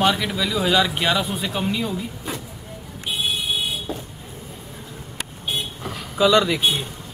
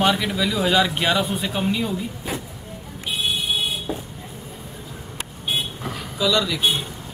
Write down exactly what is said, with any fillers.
Market value हजार ग्यारह सौ से कम नहीं होगी। कलर देखिए।